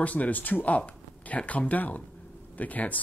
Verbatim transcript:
person that is two up can't come down. They can't